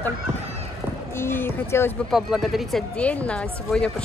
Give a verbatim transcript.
И хотелось бы поблагодарить отдельно. Сегодня